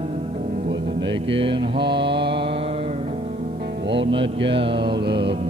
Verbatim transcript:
with an aching heart won't let Gallup